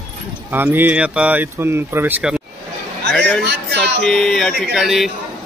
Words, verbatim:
आम्ही आता इथून प्रवेश करणार ॲडल्टसाठी या ठिकाणी